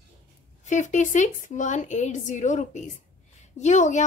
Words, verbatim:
Fifty six one eight zero rupees. ये हो गया